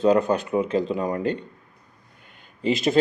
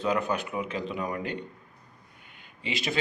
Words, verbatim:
ద్వారా ఫస్ట్ ఫ్లోర్కి వెళ్తున్నామండి. ఈస్ట్